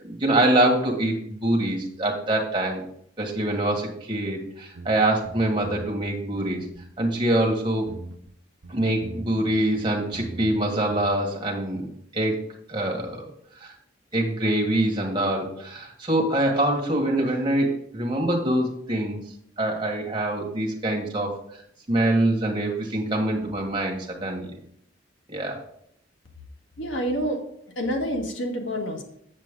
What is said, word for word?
You know, I love to eat puris at that time, especially when I was a kid. I asked my mother to make puris, and she also make puris and chickpea masalas and egg uh, egg gravies and all. So I also, when when I remember those things, I, I have these kinds of smells and everything come into my mind suddenly. Yeah. Yeah, you know, another instant about nos-